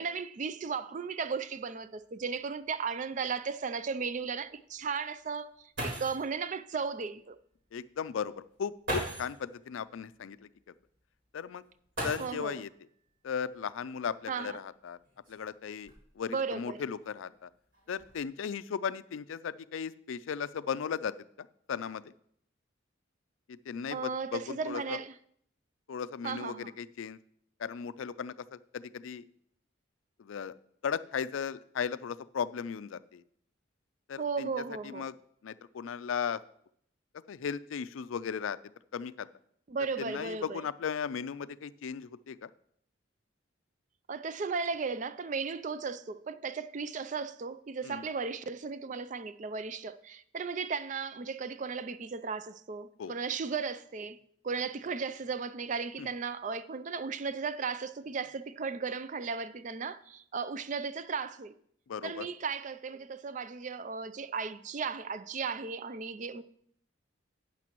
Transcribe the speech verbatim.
नवीन twist वापरून मी त्या गोष्टी बनवत असते. जेणेकरून त्या आनंदाला, त्या सणाच्या मेन्यूला ना एक छान असं एक अ, म्हणेन आपण चव देईल तो. एकदम बरोबर. खूप खूप छान पद्धतीने आपण हे सांगितलं की कसं. तर मग सण हो, जेव्हा हो. येते, तर लहान मुलं हां, आपल्याकडे हां. राहतात, आपल्याकडे काही वरिष्ठ बरोबर. मोठे लोकं राहतात. तर त्यांच्या हिशोबाने त्यांच्यासाठी काही स्पेशल असं बनवलं जातात का सणामध्ये? की त्यांनाही अ, बद तसं बघून जर थोडंसं म्हणायला थोडंसं हां, मेनू हां, वगैरे हां. काही चेंज? कारण मोठ्या लोकांना कसं कधी-कधी ज कडक खायचं खायला थोडासा प्रॉब्लेम येऊन जाते. तर हो, हो, हो, त्यांच्यासाठी हो. मग नाहीतर कोणाला कसं हेल्थचे इश्यूज वगैरे राहते, तर कमी खातात. तर बरोबर, त्यांनाही बघून बरोबर. आपल्या मेनूमध्ये काही चेंज होते का? अ, तसं म्हणायला गेलं ना, तर मेन्यू तोच असतो. पण त्याच्यात ट्विस्ट असा असतो, की जसं हं. आपले वरिष्ठ, जसं मी तुम्हाला सांगितलं वरिष्ठ, तर म्हणजे त्यांना म्हणजे कधी कोणाला बीपीचा त्रास असतो, हो. कोणाला शुगर असते, कोणाला तिखट जास्त जमत नाही, कारण की हं. त्यांना अ, एक म्हणतो ना उष्णतेचा त्रास असतो, की जास्त तिखट गरम खाल्ल्यावरती त्यांना अ, उष्णतेचा त्रास होईल. तर बरोबर. मी काय करते म्हणजे तसं माझी जे अ, जी आईची आहे, आजी आहे आणि जे